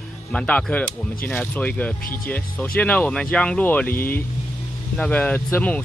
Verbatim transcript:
蛮大颗的。我们今天来做一个劈接。首先呢，我们将酪梨那个砧木